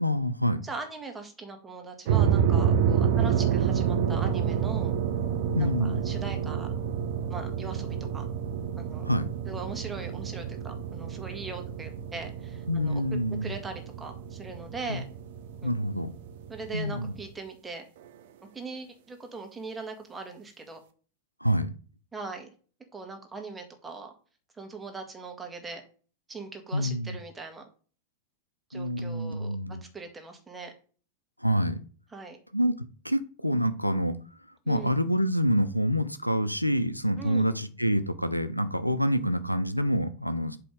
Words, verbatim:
ああ、はい。じゃあ、アニメが好きな友達は、なんか、こう、新しく始まったアニメの、なんか、主題歌、まあ、YOASOBIとか、あの、はい。すごい面白い面白いというか、あの、すごいいいよとか言って、うんうんうあの、送ってん。くれたりとかするので、うん、なるほど。それでなんか聞いてみて、お気に入ることも気に入らないこともあるんですけど、はい。はい。結構なんかアニメとかは、その友達のおかげで、新曲は知ってるうん。みたいな状うんうんう況がん。作れてますね。はい。はい。なんか結構なんかあの、まあ、アうん。ルゴリズムの方も使うし、その友うん。達経由とかで、なんかオーガニックな感じでも、あの